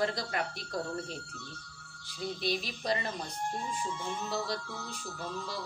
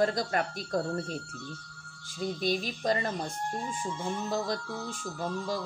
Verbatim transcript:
वर्गप्राप्ती करून घेतली. श्रीदेवी पर्णमस्तु. शुभं भवतु शुभं भवतु.